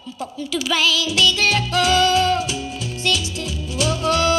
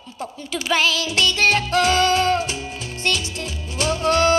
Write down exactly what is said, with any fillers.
Important to bang big low, six to whoa.